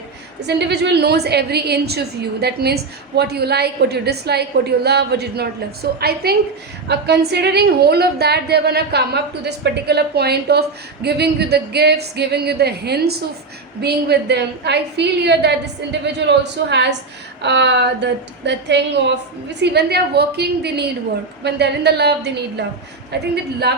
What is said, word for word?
This individual knows every inch of you. That means what you like, what you dislike, what you love, what you do not love. So I think uh, considering whole of that, they're going to come up to this particular point of giving you the gifts, giving you the hints of being with them. I feel here that this individual also has uh, the, the thing of, see, when they are working, they need work. When they're in the love, they need love. I think that love